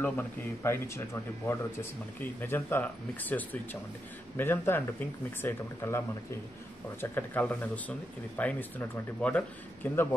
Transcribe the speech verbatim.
లో మనకి పైన ఇచ్చినటువంటి బార్డర్ వచ్చేసి మనకి మెజంతా మిక్స్ చేస్తూ ఇచ్చామండి. మెజంతా అండ్ పింక్ మిక్స్ అయ్యేటప్పటికల్లా మనకి ఒక చక్కటి కలర్ అనేది వస్తుంది. ఇది పైన ఇస్తున్నటువంటి బార్డర్, కింద